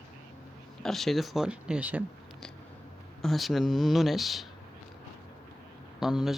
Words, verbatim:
Her şeyde faul. Neyse. Aha şimdi Nunes. Lan Nunes